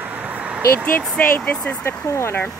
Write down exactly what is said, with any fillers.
It did say this is the corner.